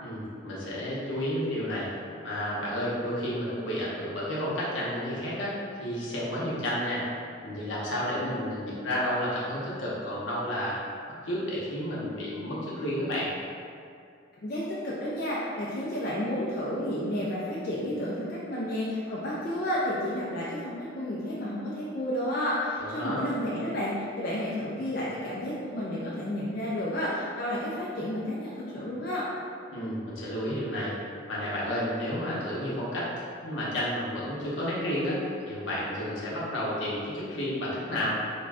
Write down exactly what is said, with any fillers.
Ừm, mình sẽ chú ý đến cái điều này. Mà bạn ơi, đôi khi mình cũng bị ảnh hưởng bởi cái phong cách tranh của người khác á, khi xem quá nhiều tranh nè. Ừm, thì làm sao để mình, ờ, nhận ra đâu là cảm hứng tích cực, còn đâu là bắt chước để khiến mình bị mất chất riêng á bạn? Cảm giác tích cực đó nha, là khiến cho bạn muốn thử nghiệm nè và phát triển ý tưởng theo cách mình nè, còn bắt chước á, thì chỉ lặp lại cái phong cách của người khác mà không có thấy vui đâu á. Được Sau đó. mỗi lần vẽ đó bạn, thì bạn hãy thử ghi lại cái cảm giác của mình để có thể nhận ra được á, đâu là cái phát triển mà cá nhân thật sự luôn á. Ừm, mình sẽ lưu ý điều này. Mà nè bạn ơi, nếu mà thử nhiều phong cách mà tranh mà vẫn chưa có nét riêng á, thì bạn thường sẽ bắt đầu tìm cái chút riêng bằng cách nào?